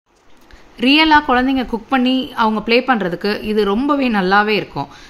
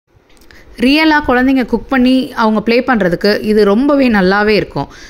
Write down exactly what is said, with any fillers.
ரியலாக குழந்தைங்க குக் பண்ணி அவங்க ப்ளே பண்ணுறதுக்கு இது ரொம்பவே நல்லாவே இருக்கும்.